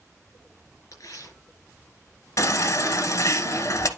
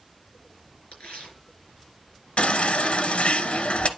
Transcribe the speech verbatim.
(no speech)